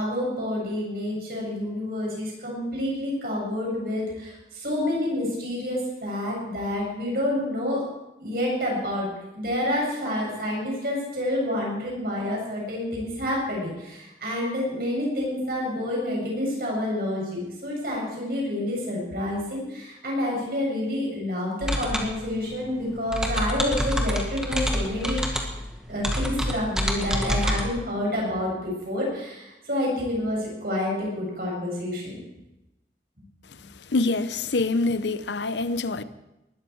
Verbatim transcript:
Our body, nature, universe is completely covered with so many mysterious facts that we don't know yet about. There are sci- scientists are still wondering why are certain things happening, and many things are going against our logic. So it's actually really surprising, and actually I really love the conversation because I also get to know so many uh, things from you that I haven't heard about before. So I think it was quite a good conversation. Yes, same Nidhi. I enjoyed